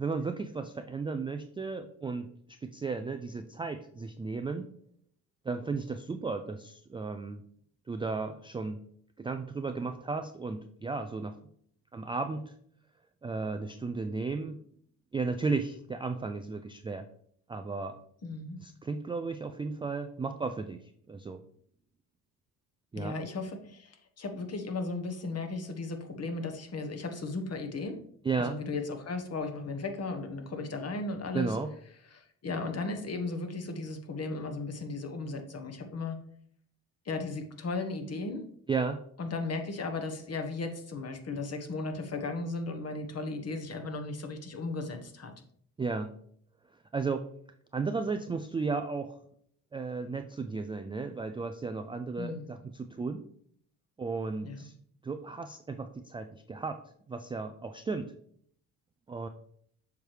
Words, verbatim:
Wenn man wirklich was verändern möchte und speziell, ne, diese Zeit sich nehmen, dann finde ich das super, dass, ähm, du da schon Gedanken drüber gemacht hast und ja, so nach am Abend, äh, 'ne Stunde nehmen. Ja, natürlich, der Anfang ist wirklich schwer, aber Mhm. es klingt, glaube ich, auf jeden Fall machbar für dich. Also, Ja, ja. ich hoffe ich habe wirklich immer so 'n bisschen merke ich so diese Probleme, dass ich mir ich habe so super Ideen, so wie Ja, du jetzt auch hörst: „Wow, ich mache mir 'n Wecker und dann komme ich da rein und alles.“ genau. Ja, und dann ist eben so wirklich so dieses Problem immer so 'n bisschen diese Umsetzung. Ich habe immer, ja, diese tollen Ideen Ja, und dann merke ich aber, dass ja, wie jetzt zum Beispiel, dass sechs Monate vergangen sind und meine tolle Idee sich einfach noch nicht so richtig umgesetzt hat. ja. Also, andererseits musst du ja auch, äh, nett zu dir sein, ne? Weil du hast ja noch andere Mhm. Sachen zu tun und Ja. du hast einfach die Zeit nicht gehabt, was ja auch stimmt.